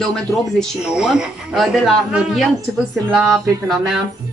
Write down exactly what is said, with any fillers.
de unu metru optzeci și nouă, de la Norient, vâsem la prietena mea